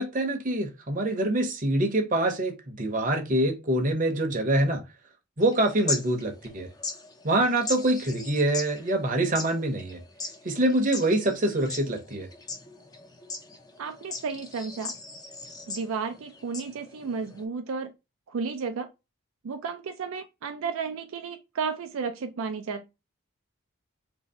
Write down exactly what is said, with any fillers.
लगता है ना कि हमारे घर में सीढ़ी के पास एक दीवार के कोने में जो जगह है ना, वो काफ़ी मजबूत लगती है। वहाँ ना तो कोई खिड़की है या भारी सामान भी नहीं है, इसलिए मुझे वही सबसे सुरक्षित लगती है। आपने सही समझा। दीवार के कोने जैसी मजबूत और खुली जगह भूकंप के समय अंदर रहने के लिए काफी सुरक्षित मानी जाती